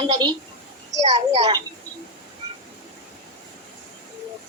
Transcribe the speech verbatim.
Daddy? Yeah, yeah. yeah.